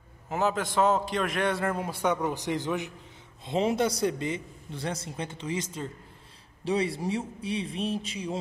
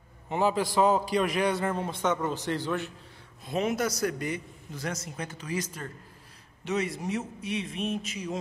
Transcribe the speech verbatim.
Olá pessoal, aqui é o Gessner, vou mostrar para vocês hoje Honda C B duzentos e cinquenta Twister dois mil e vinte e um.